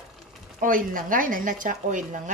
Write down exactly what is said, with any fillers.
oil na ngai na nacha oil na ngai